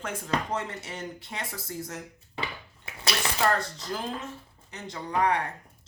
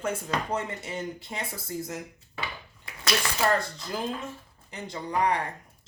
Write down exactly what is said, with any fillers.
place of employment in Cancer season, which starts June and July.